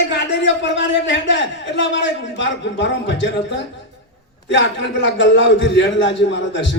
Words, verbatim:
ગાડેરીઓ પરવાર એટલે હેડે એટલે અમારે કુંભાર કુંભારો ભજન હતા તે આટલા પેલા ગલ્લાઓથી રેડ લાજી મારા દર્શન